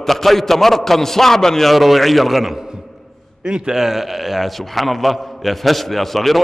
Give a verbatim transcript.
اتقيت مرقا صعبا يا رويعي الغنم. انت يا سبحان الله يا فسل يا صغير.